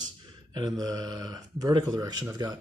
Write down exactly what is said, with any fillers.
And in the vertical direction, I've got